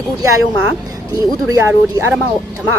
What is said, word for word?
Udiayoma, the Uduriaro, the Adama, Tama,